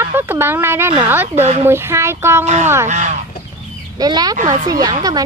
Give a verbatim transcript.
Các bạn này đã nở được mười hai con luôn rồi. Để lát mình sẽ dẫn các bạn